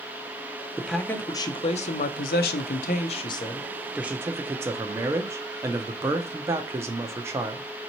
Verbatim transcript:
The packet which she placed in my possession contains, she said, the certificates of her marriage and of the birth and baptism of her child.